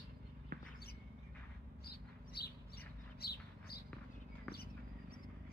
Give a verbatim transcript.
(no speech)